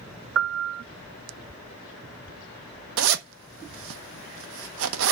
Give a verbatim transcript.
(no speech)